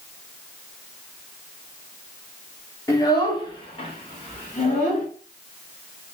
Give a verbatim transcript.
Hello? Hello?